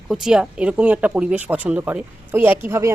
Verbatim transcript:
কচিয়া এরকমই একটা পরিবেশ পছন্দ করে। ওই একইভাবে